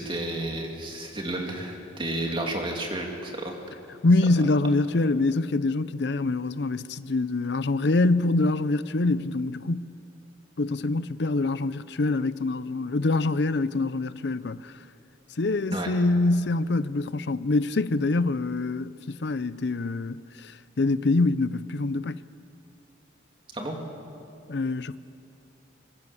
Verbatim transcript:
C'était c'était de la des de l'argent virtuel, donc ça va. Oui, Ça c'est de va. l'argent virtuel, mais sauf qu'il y a des gens qui derrière malheureusement investissent du- de l'argent réel pour de l'argent virtuel, et puis donc du coup potentiellement tu perds de l'argent virtuel avec ton argent, euh, de l'argent réel avec ton argent virtuel, quoi. C'est Ouais. c'est- c'est un peu à double tranchant. Mais tu sais que d'ailleurs euh, FIFA a été, euh, il y a des pays où ils ne peuvent plus vendre de packs. Ah bon? Euh, je